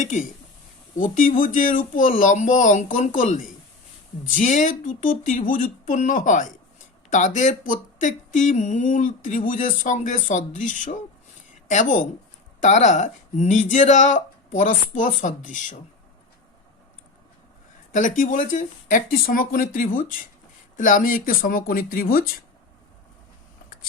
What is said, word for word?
থেকে অতিভুজের উপর লম্ব অঙ্কন করলে যে দুটো ত্রিভুজ উৎপন্ন হয় তাদের প্রত্যেকটি মূল ত্রিভুজের সঙ্গে সদৃশ্য এবং তারা নিজেরা পরস্পর সদৃশ্য। তাহলে কি বলেছে, একটি সমকোণী ত্রিভুজ, তাহলে আমি একটি সমকোণী ত্রিভুজ